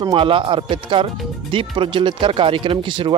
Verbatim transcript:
पुष्पमाला अर्पित कर दीप प्रज्वलित कर कार्यक्रम की शुरुआत